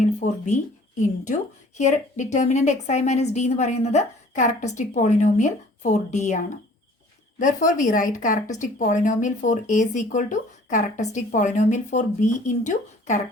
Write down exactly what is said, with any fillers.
for b into here determinant xi minus d എന്ന് പറയുന്നത് characteristic polynomial for d ആണ്. Therefore we write characteristic polynomial for a is equal to characteristic polynomial for b into characteristic